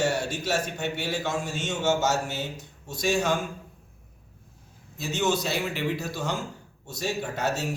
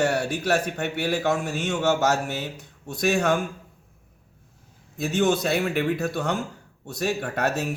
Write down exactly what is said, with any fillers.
Reclassify PL account में नहीं होगा बाद में, उसे हम यदि वो ओसीआई में डेबिट है तो हम उसे घटा देंगे।